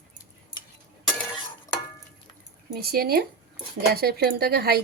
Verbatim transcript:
মিশিয়ে নিয়ে গ্যাসের ফ্লেমটাকে হাই